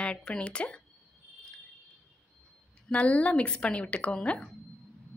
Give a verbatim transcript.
Add பண்ணிவிட்டு நல்லா mix பண்ணி விட்டுக்கோங்க.